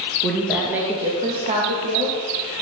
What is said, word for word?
Wouldn't that make a difference, Copperfield?